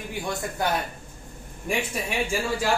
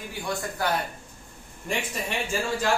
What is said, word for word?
भी हो सकता है। नेक्स्ट है जन्मजात